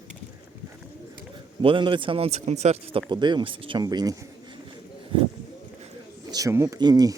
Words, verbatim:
Будемо дивитися анонси концертів та подивимося, чому б і ні. Чому б і ні.